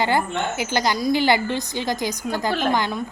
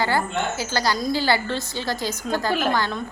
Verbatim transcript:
ఇట్లా అన్ని లడ్డూస్గా చేసుకున్న తర్వాత మనం